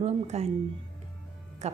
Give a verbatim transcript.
ร่วมกันกับ